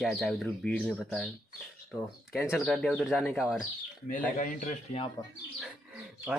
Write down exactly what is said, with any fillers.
क्या जाए उधर भीड़ में पता है, तो कैंसिल कर दिया उधर जाने का। और मेले का इंटरेस्ट यहाँ पर